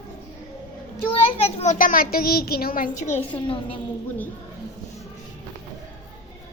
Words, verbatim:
చూడండి ఫ్రెండ్స్, మొత్తం అత్తగీకిను మంచిగా వేస్తున్నాను నేను ముగ్గుని.